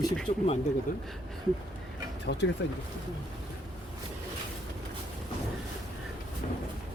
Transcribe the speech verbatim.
이십 조금 안 되거든. 저쪽에서 이제